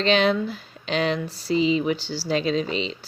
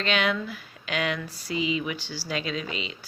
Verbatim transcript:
again and see which is negative eight.